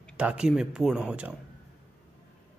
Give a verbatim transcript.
ताकि मैं पूर्ण हो जाऊं।